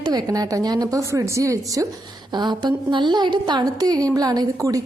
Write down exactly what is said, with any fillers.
വെക്കണം കേട്ടോ. ഞാനിപ്പോൾ ഫ്രിഡ്ജിൽ വെച്ചു. അപ്പം നല്ലതായിട്ട് തണുത്ത് കഴിയുമ്പോഴാണ് ഇത് കുടി